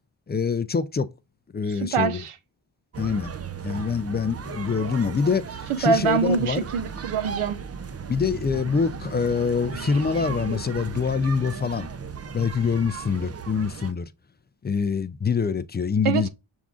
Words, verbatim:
Eee, çok çok eee, şeydi. Süper. Aynen. Yani ben ben gördüm o. Bir de şu Süper. Ben bunu şeyler bu var. şekilde kullanacağım. Bir de e, bu e, firmalar var mesela Duolingo falan. Belki görmüşsündür, duymuşsundur. E, dil öğretiyor. İngiliz Evet.